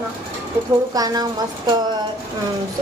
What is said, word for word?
તો થોડુંક આના મસ્ત